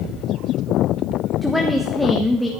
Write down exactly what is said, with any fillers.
To Wendy's pain, the